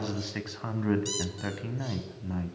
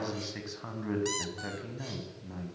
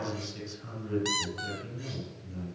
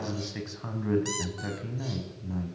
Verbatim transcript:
thousand six hundred thirty-nine night.